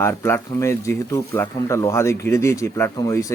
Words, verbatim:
আর প্ল্যাটফর্মে যেহেতু প্ল্যাটফর্মটা লোহা দিয়ে ঘিরে দিয়েছে, প্ল্যাটফর্ম ওই